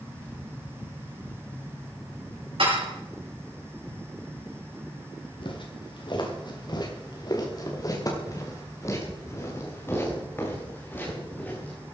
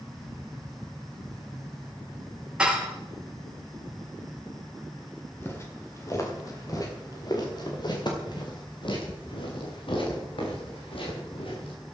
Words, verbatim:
(no speech)